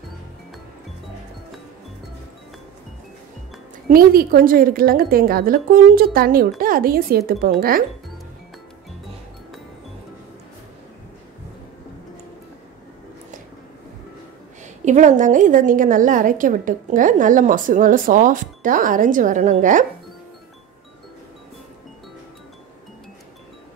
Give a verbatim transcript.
மீதி கொஞ்சம் இருக்குல்லங்க தேங்காய், அதில் கொஞ்சம் தண்ணி விட்டு அதையும் சேர்த்துப்போங்க. இவ்வளோ தாங்க. இதை நீங்கள் நல்லா அரைக்க விட்டுங்க. நல்ல மசு நல்லா சாஃப்டாக அரைஞ்சி வரணுங்க.